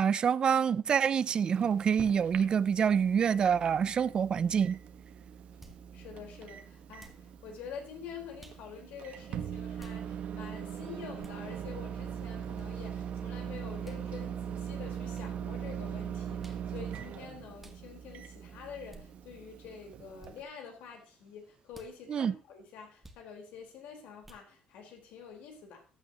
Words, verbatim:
啊，双方在一起以后可以有一个比较愉悦的生活环境。是的，是的，哎，我觉得今天和你讨论这个事情还蛮新颖的，而且我之前可能也从来没有认真仔细的去想过这个问题，所以今天能听听其他的人对于这个恋爱的话题和我一起探嗯，讨一下，发表一些新的想法，还是挺有意思的。